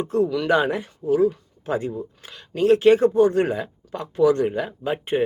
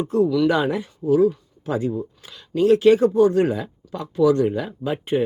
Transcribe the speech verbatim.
உண்டான ஒரு பதிவு. நீங்கள் கேட்க போகிறது இல்லை, பார்க்க போகிறது இல்லை. பட்